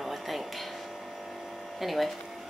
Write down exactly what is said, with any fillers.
I think. Anyway.